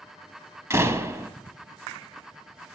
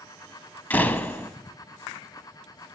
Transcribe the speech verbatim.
(no speech)